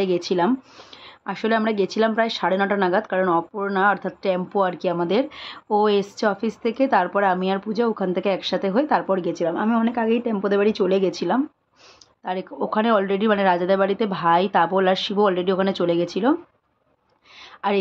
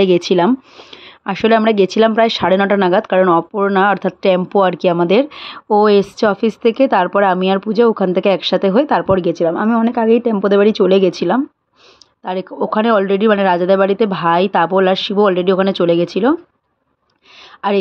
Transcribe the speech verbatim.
গেছিলাম। আসলে আমরা গেছিলাম প্রায় সাড়ে নটা নাগাদ, কারণ অপর্ণা অর্থাৎ টেম্পো আর কি আমাদের, ও এসছে অফিস থেকে, তারপরে আমি আর পূজা ওখান থেকে একসাথে হয়ে তারপর গেছিলাম। আমি অনেক আগেই টেম্পোদের বাড়ি চলে গেছিলাম, তার ওখানে অলরেডি মানে রাজাদের বাড়িতে ভাই, তাবল আর শিবু অলরেডি ওখানে চলে গেছিলো।